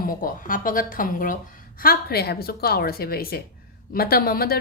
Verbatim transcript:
ꯊꯝꯃꯣꯀꯣ ꯍꯥꯞꯄꯒ ꯊꯝꯈ꯭ꯔꯣ ꯍꯥꯞꯈ꯭ꯔꯦ ꯍꯥꯏꯕꯁꯨ ꯀꯥꯎꯔꯁꯦꯕ ꯑꯩꯁꯦ ꯃꯇꯝ ꯑꯃꯗ